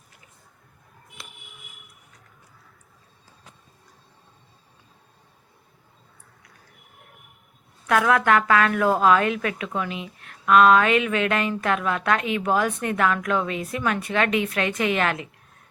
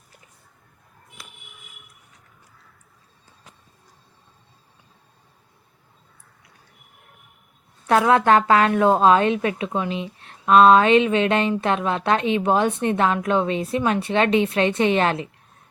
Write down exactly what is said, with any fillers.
తర్వాత ప్యాన్లో ఆయిల్ పెట్టుకొని ఆ ఆయిల్ వేడైన తర్వాత ఈ బాల్స్ని దాంట్లో వేసి మంచిగా డీప్ ఫ్రై చేయాలి.